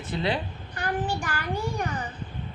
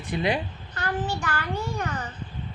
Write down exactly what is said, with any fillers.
ছিলে আমি জানি না।